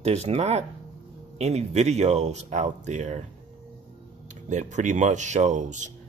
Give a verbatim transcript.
There's not any videos out there that pretty much shows